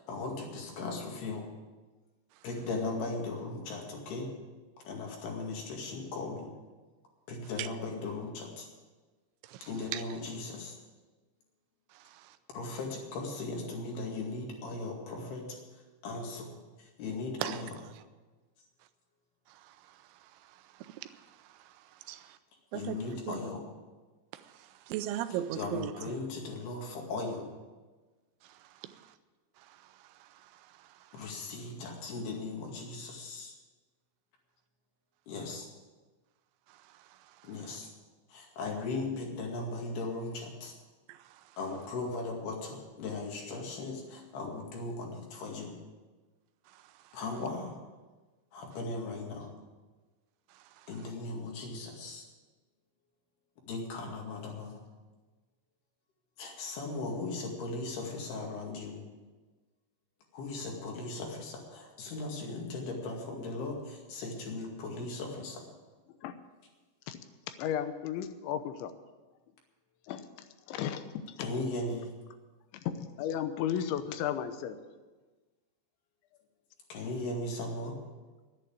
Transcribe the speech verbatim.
I want to discuss with you. Pick the number in the room chat, okay? And after administration, call me. Pick the number in the room chat. In the name of Jesus. Prophet, God says to me that you need oil. Prophet, answer. You need oil. You need oil. Please, I have the bottle. So I'm praying to the Lord for oil. Receive that in the name of Jesus. Yes. Yes. Irene, pick the number in the room chat. I will provide the bottle. There are instructions I will do on it for you. Power happening right now. In the name of Jesus. Someone who is a police officer around you. Who is a police officer? As soon as you enter the platform, the Lord said to me, police officer. I am police officer. Can you hear me? I am police officer myself. Can you hear me, someone?